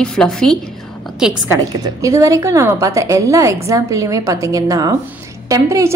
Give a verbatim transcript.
Fluffy cakes கிடைக்குது. இது வரைக்கும் நம்ம பார்த்த எல்லா எக்ஸாம்பிள்லையுமே பார்த்தீங்கன்னா டெம்பரேச்சர்